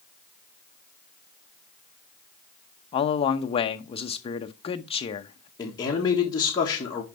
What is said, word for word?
All along the way was a spirit of good cheer. An animated discussion